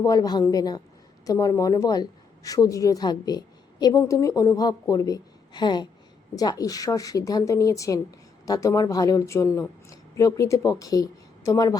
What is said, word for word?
বল ভাঙবে না, তোমার মনোবল সুদৃঢ় থাকবে এবং তুমি অনুভব করবে, হ্যাঁ, যা ঈশ্বর সিদ্ধান্ত নিয়েছেন তা তোমার ভালোর জন্য। প্রকৃতপক্ষেই তোমার